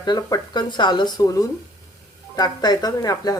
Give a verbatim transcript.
आपल्याला पटकन सालं सोलून टाकता येतात आणि आपल्या